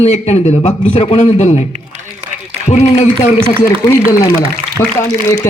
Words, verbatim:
एकट्याने दिलं, बाकी दुसऱ्या कोणाने दिलं नाही. पूर्ण नववीचा वर्ग साक्षीदार कोणीच दिलं नाही मला, फक्त आम्ही एकट्या